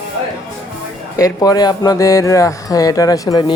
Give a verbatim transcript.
এরপরে আপনাদের এটার আসলে